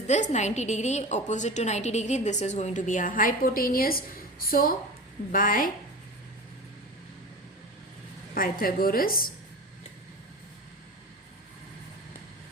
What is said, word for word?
this ninety degree, opposite to ninety degree, this is going to be a hypotenuse. So by Pythagoras